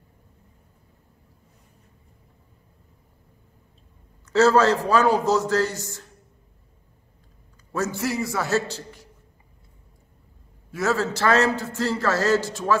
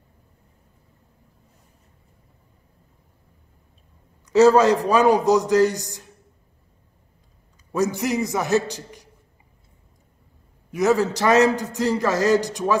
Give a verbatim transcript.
Ever have one of those days when things are hectic? You haven't time to think ahead to what's